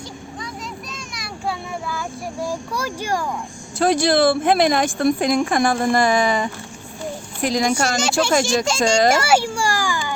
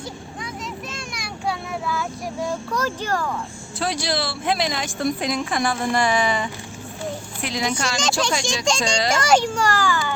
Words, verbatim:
Çıkma sesi hemen kanalı açılıyor kocuğum. Çocuğum hemen açtım senin kanalını. Selin'in karnı çok acıktı.